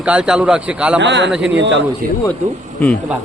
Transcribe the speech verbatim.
કાલ ચાલુ રાખશે, કાલ અમારે છે ને ચાલુ છે એવું હતું.